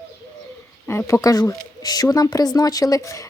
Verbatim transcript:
покажу, що нам призначили.